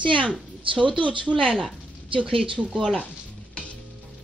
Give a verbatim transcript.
这样稠度出来了，就可以出锅了。